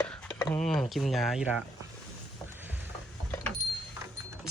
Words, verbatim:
อืมกินยาอีละ